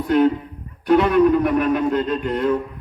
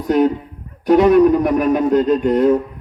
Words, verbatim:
ਤੁਸੀਂ ਜਦੋਂ ਵੀ ਮੈਨੂੰ ਮੈਮੋਰੰਡਮ ਦੇ ਕੇ ਗਏ ਹੋ